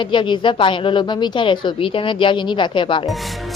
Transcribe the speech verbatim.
တယောက်ကြီးဇက်ပိုင်းအလိုလိုမမိကြတဲ့ဆိုပြီးတန်းတဲ့တယောက်ရင်းနှီးလာခဲ့ပါတယ်